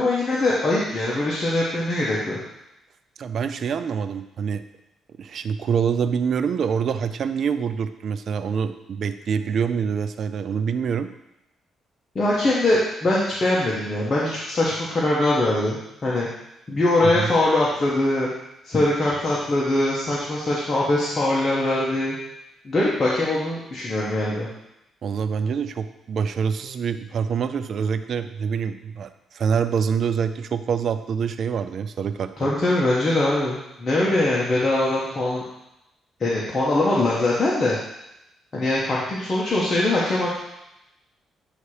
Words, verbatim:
Ama yine de ayıp yani böyle şeyler yapmaya ne gerek var? Ya ben şeyi anlamadım. Hani şimdi kuralı da bilmiyorum da orada hakem niye vurdurttu mesela onu bekleyebiliyor muydu vesaire onu bilmiyorum. Ya hakem de ben hiç beğenmedim yani. Bence çok saçma kararlar verdi. Hani bir Hı oraya hı. faul atladı, sarı kart atladı, saçma saçma abes fauller verdi. Garip bir hakem olduğunu düşünüyorum yani ben. Vallahi bence de çok başarısız bir performans gösterdi. Özellikle ne bileyim Fener bazında özellikle çok fazla atladığı şey vardı ya sarı kartlar. Tabii tabii bence de abi. Ne öyle yani bedava puan, e, puan alamadılar zaten de. Hani yani farklı bir sonuç olsaydı hakem